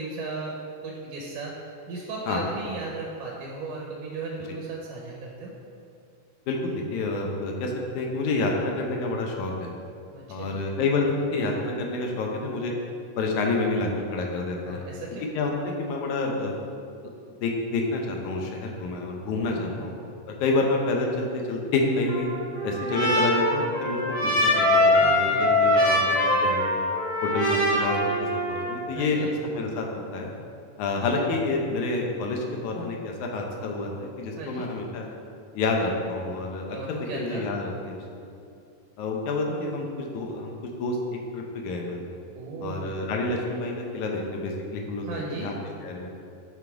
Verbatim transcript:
ऐसा कुछ किस्सा जिसको आप हाँ, आज भी याद रख पाते हो और कभी जो है लोगों जी। के साथ साझा करते हो? बिल्कुल देखिए अ, ब कह सकते हैं कि मुझे यात्रा करने का बड़ा शौक है अच्छा, और कई बार तो देखिए यात्रा करने का शौक है ना मुझे परेशानी में भी लाके खड़ा कर देता है। ऐसा क्योंकि क्या? क्या होता है ना कि मैं बड़ा अ अ, देख देखना चाहता हूँ उस शहर को मैं और घूमना चाहता हूँ। और कई बार मैं पैदल चलते-चलते कहीं ऐसी जगह चला जाता हूँ कि फिर मुझको पूछना पड़ता है कि कहाँ से मुझे वापस करके आना है, होटल मैं ढूँढ रहा हूँ उसको कैसे पहुँचूँ? तो ये अच्छा, अक्सर मेरे साथ होता है। अ, हालाँकि ये मेरे कॉलेज के दौरान एक ऐसा हादसा हुआ था कि हाँ जिसको मैं जी। हमेशा याद रखता हूँ और अ, अक्सर वो देखिए क्या मुझे था? याद रहती हैं चीज़ें। अ, वो क्या हुआ था कि हम कुछ दो हम कुछ दोस्त एक ट्रिप पे गए हुए थे और ओह! रानी लक्ष्मीबाई का किला देखने बेसिकली हम लोग हाँ गए थे जी। यहाँ पे शहर में।